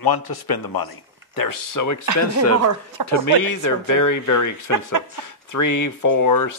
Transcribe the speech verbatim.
want to spend the money. They're so expensive. They are. To me, expensive. They're very, very expensive. Three, four,